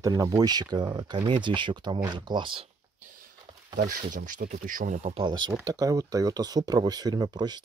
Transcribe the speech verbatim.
дальнобойщика, комедия еще к тому же, класс. Дальше идем, что тут еще мне попалось. Вот такая вот Toyota Supra, вы все время просите